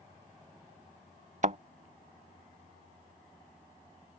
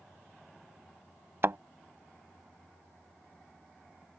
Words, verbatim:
(no speech)